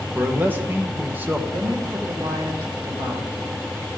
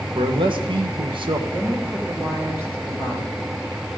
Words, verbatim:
We're listening to Silk Image of the Lions tonight.